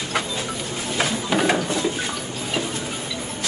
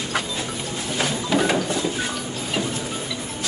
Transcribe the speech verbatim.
(no speech)